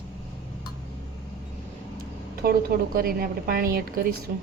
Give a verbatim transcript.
થોડું થોડું કરીને આપણે પાણી એડ કરીશું.